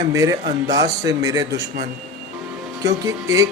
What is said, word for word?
मेरे अंदाज से मेरे दुश्मन, क्योंकि एक